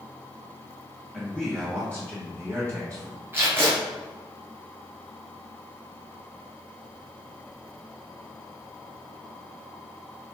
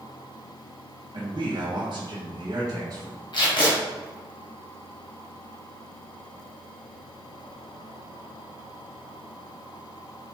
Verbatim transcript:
And we have oxygen in the air tanks.